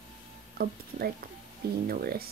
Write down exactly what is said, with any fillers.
up, like be noticed.